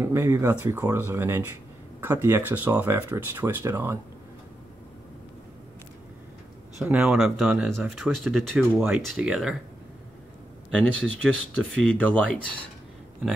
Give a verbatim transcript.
maybe about three quarters of an inch. Cut the excess off after it's twisted on. So now what I've done is I've twisted the two whites together, and this is just to feed the lights.